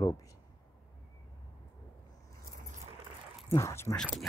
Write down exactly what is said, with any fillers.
robi. No chodź, masz kija.